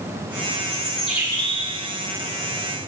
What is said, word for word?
(no speech)